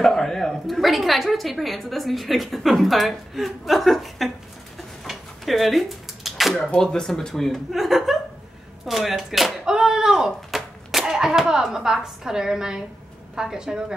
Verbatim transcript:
Alright, yeah. Ready, can I try to tape your hands with this and you try to get them apart? Okay. You ready? Here, hold this in between. Oh, yeah, it's good. Oh, no, no, no. I, I have um, a box cutter in my pocket. Should I go grab